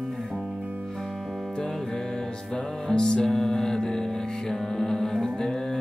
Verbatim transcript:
Tal vez vas a dejar de